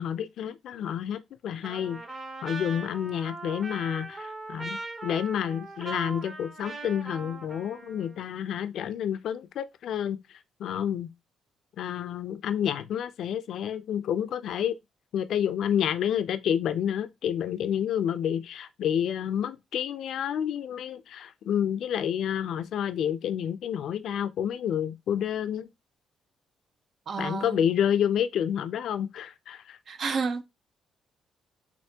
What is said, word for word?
Họ biết hát á, họ hát rất là hay, họ dùng âm nhạc để mà, à, để mà làm cho cuộc sống tinh thần của người ta hả, trở nên phấn khích hơn, phải hông? À, âm nhạc nó sẽ sẽ cũng có thể người ta dùng âm nhạc để người ta trị bệnh nữa, trị bệnh cho những người mà bị bị, ờ, mất trí nhớ với mấy ừm, với lại, à, họ xoa dịu cho những cái nỗi đau của mấy người cô đơn á. Bạn có Ờ. bị rơi vô mấy trường hợp đó hông?